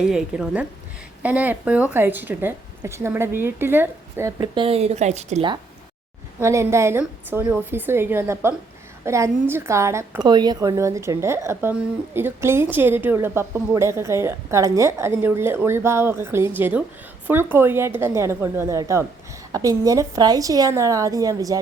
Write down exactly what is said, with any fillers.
കഴിക്കണമെന്ന്. ഞാൻ എപ്പോഴോ കഴിച്ചിട്ടുണ്ട്, പക്ഷെ നമ്മുടെ വീട്ടിൽ പ്രിപ്പയർ ചെയ്ത് കഴിച്ചിട്ടില്ല. അങ്ങനെ എന്തായാലും സോനു ഓഫീസ് കഴിഞ്ഞ് വന്നപ്പം ഒരു അഞ്ച് കാട കോഴിയെ കൊണ്ടുവന്നിട്ടുണ്ട്. അപ്പം ഇത് ക്ലീൻ ചെയ്തിട്ടേ ഉള്ളൂ. പപ്പും പൂടയൊക്കെ കളഞ്ഞ് അതിൻ്റെ ഉള്ളിൽ ഉൾഭാഗമൊക്കെ ക്ലീൻ ചെയ്തു. ഫുൾ കോഴിയായിട്ട് തന്നെയാണ് കൊണ്ടുവന്നത് കേട്ടോ. അപ്പോൾ ഇങ്ങനെ ഫ്രൈ ചെയ്യാമെന്നാണ് ആദ്യം ഞാൻ വിചാരിച്ചത്.